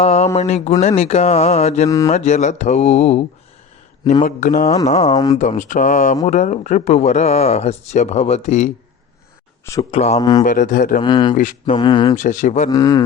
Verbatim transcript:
మణిగుణనికా జన్మజలథౌ నిమగ్నానాం దంష్ట్రామురరిపువరాహస్య భవతి శుక్లాంబరధరం విష్ణుం శశివర్ణం